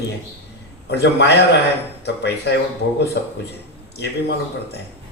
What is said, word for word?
है, और जब माया रहा है तो पैसा है वो भोगो सब कुछ है, ये भी मालूम पड़ता है।